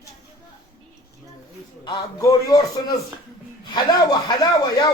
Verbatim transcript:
Görüyorsunuz, halava halava ya.